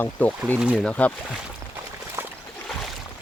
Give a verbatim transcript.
ตกลินอยู่นะครับ